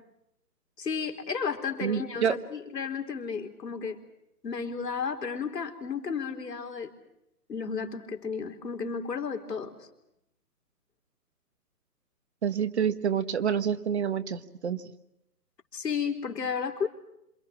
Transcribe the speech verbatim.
Sí, era bastante Mm, niña, o yo sea, sí, realmente me como que me ayudaba, pero nunca nunca me he olvidado de los gatos que he tenido, es como que me acuerdo de todos. Así tuviste mucho bueno, sí has tenido muchos, entonces. Sí, porque de verdad